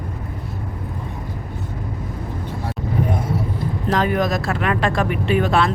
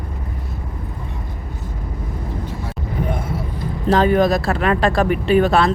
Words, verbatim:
ನಾವಿವಾಗ ಕರ್ನಾಟಕ ಬಿಟ್ಟು ಇವಾಗ ಆಂಧ್ರ